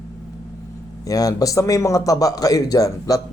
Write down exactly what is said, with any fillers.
Yan, basta may mga taba kayo dyan, flat